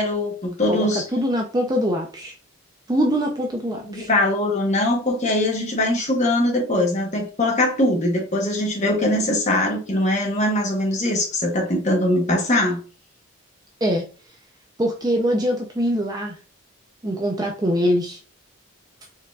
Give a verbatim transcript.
Coloca Todos tudo na ponta do lápis. Tudo na ponta do lápis. Valor ou não, porque aí a gente vai enxugando depois, né? Eu tenho que colocar tudo e depois a gente vê o que é necessário, que não é, não é mais ou menos isso que você está tentando me passar? É, porque não adianta tu ir lá, encontrar com eles,